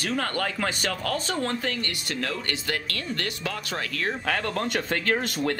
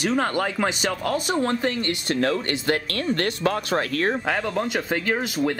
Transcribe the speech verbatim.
do not like myself. Also, one thing is to note is that in this box right here, I have a bunch of figures with